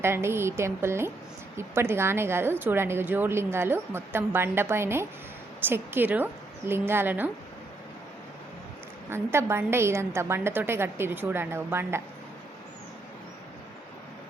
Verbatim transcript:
అండి ఈ టెంపుల్ని. ఇప్పటిది కానే కాదు, చూడండి జోడు లింగాలు మొత్తం బండపైనే చెక్కిరు లింగాలను. అంతా బండ, ఇదంతా బండతోటే కట్టిరు చూడండి బండ.